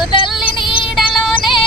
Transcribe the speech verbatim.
తల్లి నీడలోనే